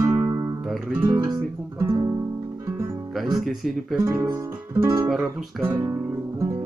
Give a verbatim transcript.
carritos de combate, caes que sirve pelo para buscar